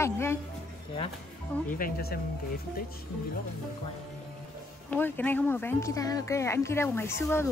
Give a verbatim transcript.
Ảnh đi anh. Thế á? Ừ. Ý anh cho xem cái footage, vlog anh mới quay. Ôi cái này không hợp với anh Kida, cái này anh Kida của ngày xưa rồi.